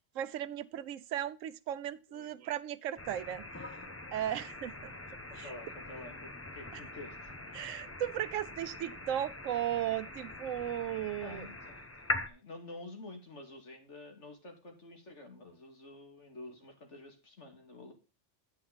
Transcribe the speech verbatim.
vai ser a minha perdição, principalmente para a minha carteira. Uh... Tu por acaso tens TikTok ou tipo... Não, não uso muito, mas uso ainda, não uso tanto quanto o Instagram, mas uso, ainda uso umas quantas vezes por semana, ainda vou